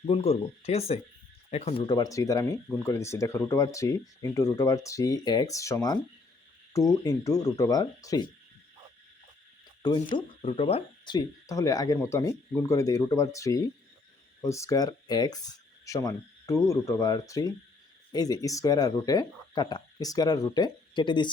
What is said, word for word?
গুণ করব, ঠিক আছে। এখন রুট ওভার থ্রি দ্বারা আমি গুণ করে দিচ্ছি। দেখো root over three into root over three x সমান two into root over three, two into root over three. তাহলে আগের মতো আমি গুণ করে দিই। Root over three whole square x সমান টু রুট ওভার থ্রি। এই যে স্কোয়ার আর রুটে কাটা, স্কোয়ার আর রুটে কেটে দিচ্ছি।